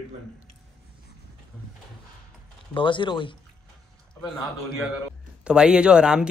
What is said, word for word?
बवासीर हो गई। अबे ना धो लिया करो। तो भाई ये जो हराम की